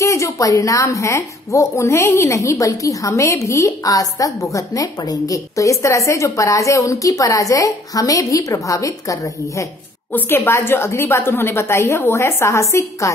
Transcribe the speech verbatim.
के जो परिणाम हैं वो उन्हें ही नहीं बल्कि हमें भी आज तक भुगतने पड़ेंगे। तो इस तरह से जो पराजय, उनकी पराजय हमें भी प्रभावित कर रही है। उसके बाद जो अगली बात उन्होंने बताई है वो है साहसिक कार्य।